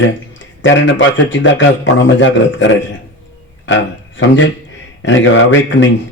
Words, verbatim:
છે ત્યારે એને પાછો ચિદાકાશ પણ અમે જાગૃત કરે છે. હા, સમજે? એને કહેવાય અવેકનિંગ.